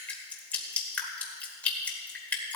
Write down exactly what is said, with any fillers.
(no speech)